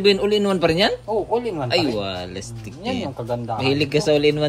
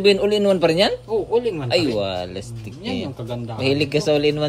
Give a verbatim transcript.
All in one pa rin yan? Oo, oh, all in one pa rin. Ay, wales. Yan yung kaganda. Mahilig ka sa all in one.